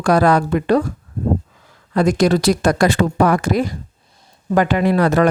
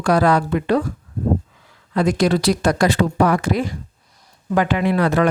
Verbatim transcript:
ಖಾರ ಹಾಕ್ಬಿಟ್ಟು ಅದಕ್ಕೆ ರುಚಿಗೆ ತಕ್ಕಷ್ಟು ಉಪ್ಪು ಹಾಕ್ರಿ. ಬಟಾಣಿನೂ ಅದರೊಳಗೆ